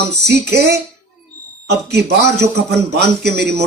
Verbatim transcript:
हम सीखे अब की बार जो कफन बांध के मेरी